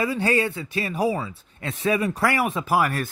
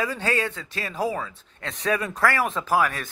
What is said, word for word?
seven heads and ten horns, and seven crowns upon his